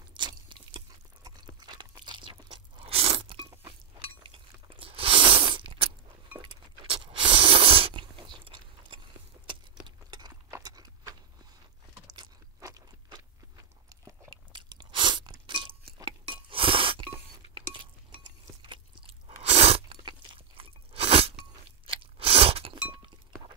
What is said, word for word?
(no speech)